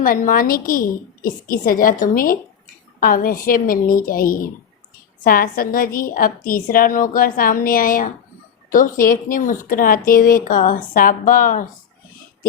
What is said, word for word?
मनमानी की, इसकी सज़ा तुम्हें अवश्य मिलनी चाहिए। सात संगा जी, अब तीसरा नौकर सामने आया तो सेठ ने मुस्कुराते हुए कहा, शाबाश,